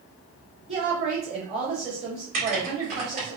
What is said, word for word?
He operates in all the systems for a hundred parsecs